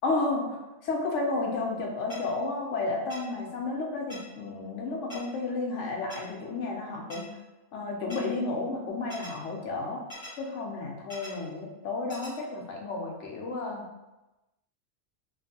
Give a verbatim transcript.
Ờ, xong cứ phải ngồi chầu chực ở chỗ, ơ, quầy lễ tân, mà xong đến lúc đó thì, ừm, đến lúc mà công ty liên hệ lại thì chủ nhà là họ cũng, ờ, chuẩn bị đi ngủ, mà cũng may là họ hỗ trợ, chứ không là thôi rồi tối đó chắc là phải ngồi, kiểu, ơ